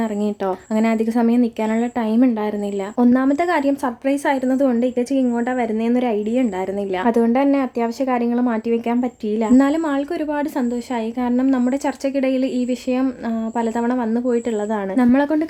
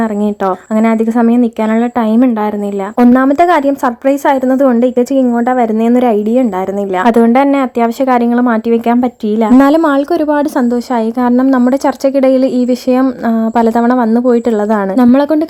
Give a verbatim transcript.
ഇറങ്ങി കേട്ടോ. അങ്ങനെ അധിക സമയം നിൽക്കാനുള്ള ടൈം ഉണ്ടായിരുന്നില്ല. ഒന്നാമത്തെ കാര്യം സർപ്രൈസ് ആയിരുന്നത് കൊണ്ട് ഇക്കച്ചി ഇങ്ങോട്ടാ വരുന്നതെന്നൊരു ഐഡിയ ഉണ്ടായിരുന്നില്ല. അതുകൊണ്ട് തന്നെ അത്യാവശ്യ കാര്യങ്ങൾ മാറ്റിവെക്കാൻ പറ്റിയില്ല. എന്നാലും ആൾക്ക് ഒരുപാട് സന്തോഷമായി. കാരണം നമ്മുടെ ചർച്ചയ്ക്കിടയിൽ ഈ വിഷയം പലതവണ വന്നു പോയിട്ടുള്ളതാണ്. നമ്മളെ കൊണ്ട്